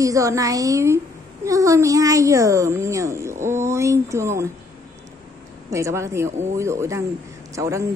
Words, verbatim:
Giờ này nó hơn mười hai giờ nhở. Ôi chưa ngủ này. Vậy các bác thì ôi rồi đang cháu đang